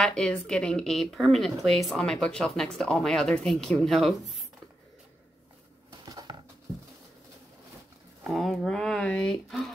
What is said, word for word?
That is getting a permanent place on my bookshelf next to all my other thank you notes. All right.